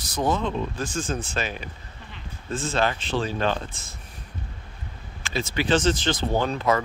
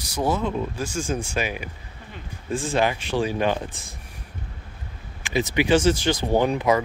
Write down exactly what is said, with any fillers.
slow. This is insane. This is actually nuts. It's because it's just one part